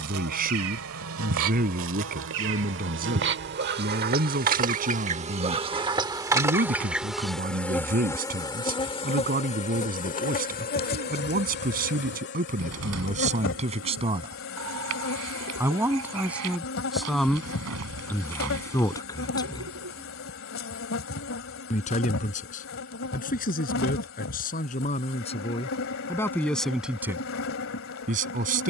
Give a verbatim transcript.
very shrewd and very wicked Roman donzelle, Lorenzo Feliciano Bonito. And the way the couple, combining their various talents and regarding the world as their oyster, at once proceeded to open it in the most scientific style. I want, I said, some, and I thought occurred to me. An Italian princess had fixed his birth at San Germano in Savoy about the year seventeen ten. His austere